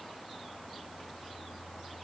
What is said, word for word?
(no speech)